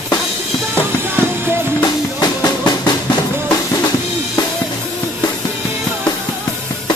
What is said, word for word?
(no speech)